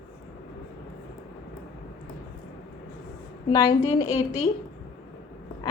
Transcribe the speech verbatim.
nineteen eighty